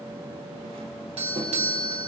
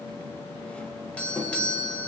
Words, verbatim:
(no speech)